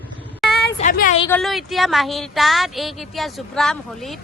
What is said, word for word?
আমি আহি গলো এতিয়া মাহীৰ তাত। এই এতিয়া জুব্ৰাম হলিত